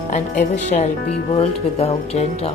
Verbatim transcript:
and ever shall be, world without end.